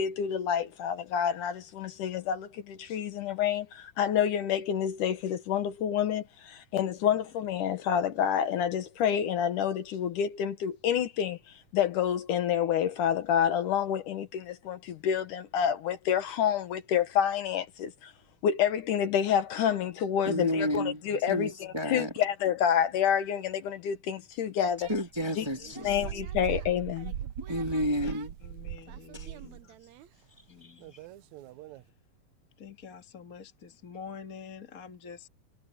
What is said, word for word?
through the light, Father God. And I just want to say, as I look at the trees in the rain, I know you're making this day for this wonderful woman and this wonderful man, Father God. And I just pray and I know that you will get them through anything that goes in their way, Father God, along with anything that's going to build them up with their home, with their finances, with everything that they have coming towards them. They're going to do everything yes, together, God. They are young and they're going to do things together. together. In Jesus' name we pray. Amen. Amen. Thank y'all so much this morning. I'm just